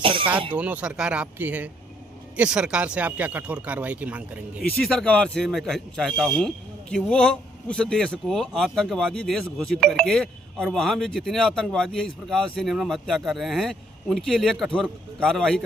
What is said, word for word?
सरकार, दोनों सरकार आपकी है, इस सरकार से आप क्या कठोर कार्रवाई की मांग करेंगे? इसी सरकार से मैं चाहता हूं कि वो उस देश को आतंकवादी देश घोषित करके और वहां में जितने आतंकवादी इस प्रकार से निर्मम हत्या कर रहे हैं उनके लिए कठोर कार्रवाई